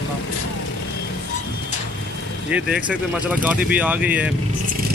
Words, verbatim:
ये देख सकते हैं माशाल्लाह गाड़ी भी आ गई है।